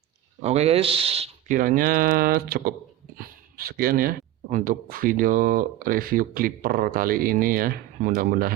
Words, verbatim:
Oke guys, kiranya cukup sekian ya untuk video review clipper kali ini ya. Mudah-mudahan